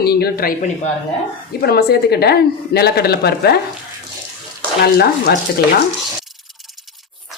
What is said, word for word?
நீங்களும் ட்ரை பண்ணி பாருங்கள். இப்போ நம்ம சேர்த்துக்கிட்ட நிலக்கடலை பருப்பை நல்லா வறுத்துக்கலாம்.